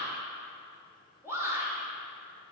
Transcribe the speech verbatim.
(no speech)